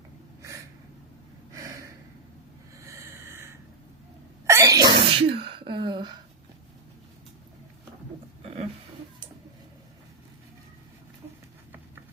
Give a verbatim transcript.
uh.